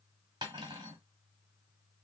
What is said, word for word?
(no speech)